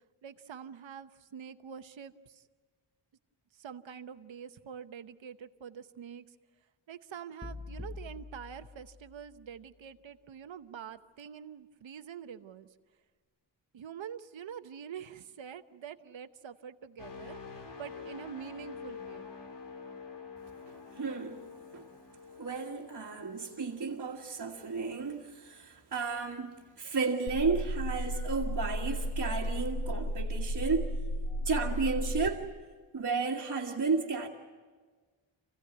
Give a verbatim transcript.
Like some have snake worships, some kind of days for dedicated for the snakes. Like some have, you know, the entire festivals dedicated to, you know, bathing in freezing rivers. Humans, you know, really said that let's suffer together, but in a meaningful way. Well, um, speaking of suffering, um, Finland has a wife carrying competition championship where husbands carry